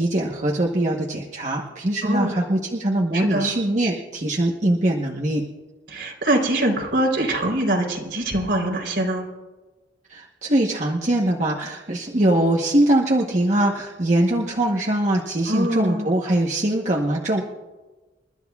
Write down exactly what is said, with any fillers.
体检和做必要的检查。平时呢，还哦，会经常的模拟是的。训练，提升应变能力。那急诊科最常遇到的紧急情况有哪些呢？最常见的吧，是有心脏骤停啊、严重创伤啊、急性中哦，毒，还有心梗啊、中